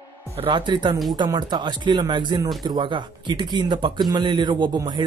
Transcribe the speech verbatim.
ರಾತ್ರಿ ತಾನು ಊಟ ಮಾಡ್ತಾ ಅಶ್ಲೀಲ ಮ್ಯಾಗಝಿನ್ ನೋಡ್ತಿರುವಾಗ ಕಿಟಕಿಯಿಂದ ಪಕ್ಕದ ಮನೆಯಲ್ಲಿರೋ ಒಬ್ಬ ಮಹಿಳೆ